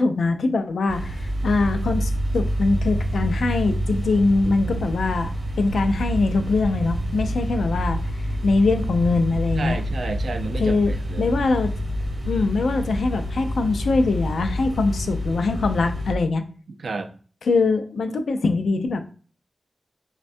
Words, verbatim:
ถูกนะที่แบบว่าความสุขมันคือการให้จริงๆมันก็แบบว่าเป็นการให้ในทุกเรื่องเลยเนาะไม่ใช่แค่แบบว่าในเรื่องของเงินอะไรใช่เงี้ยใช่ใช่มันไม่คือจำเป็นเลไม่ยว่าเราอืมไม่ว่าเราจะให้แบบให้ความช่วยเหลือให้ความสุขหรือว่าให้ความรักอะไรเงี้ยครับคือมันก็เป็นสิ่งดีๆที่แบบ